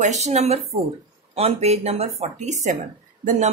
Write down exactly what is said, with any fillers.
Question number four on page number forty-seven. The number